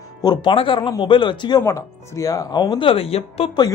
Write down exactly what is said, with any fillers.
ஒரு பணக்காரன்லாம் மொபைலை வச்சுக்கவே மாட்டான். சரியா? அவன் வந்து அதை எப்பப்போ